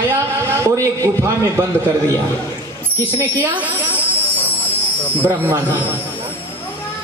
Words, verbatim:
और एक गुफा में बंद कर दिया। किसने किया? ब्रह्मा जी।